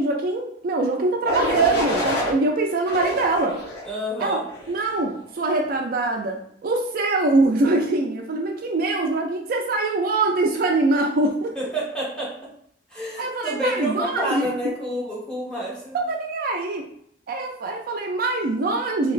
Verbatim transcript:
Joaquim, meu, Joaquim tá trabalhando. E eu pensando no marido dela. Uhum. Ela, não, sua retardada. O seu Joaquim. Eu falei, mas que meu Joaquim? Que você saiu ontem, seu animal. Aí eu falei, bem preocupada, né, com, com o Márcio. Não tá nem aí. Aí eu falei, mas onde?